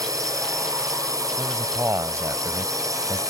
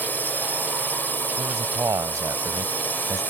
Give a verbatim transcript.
There was a pause after it, as